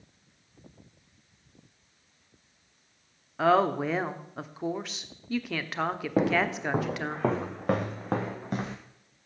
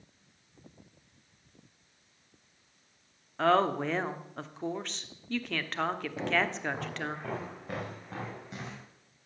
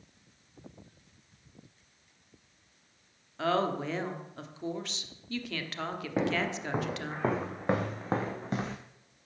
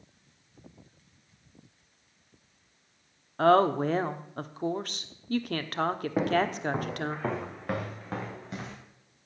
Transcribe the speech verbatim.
Oh, well, of course, you can't talk if the cat's got your tongue.